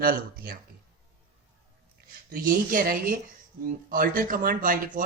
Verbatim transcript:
नल होती है आपकी। तो यही कह रहा है ये, ऑल्टर कमांड बाय डिफॉल्ट